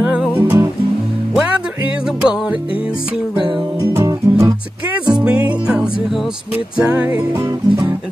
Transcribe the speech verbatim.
when there is nobody else around. So kisses me until he holds me tight.